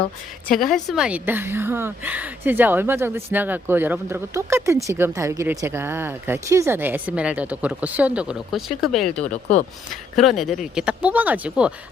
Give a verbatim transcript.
제가 할 수만 있다면 진짜 얼마 정도 지나갔고 여러분들하고 똑같은 지금 다육이를 제가 키우잖아요. 에스메랄다도 그렇고 수연도 그렇고 실크베일도 그렇고 그런 애들을 이렇게 딱 뽑아가지고